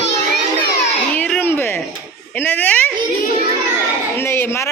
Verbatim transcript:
இரும்பு. என்னது? இந்த மரம்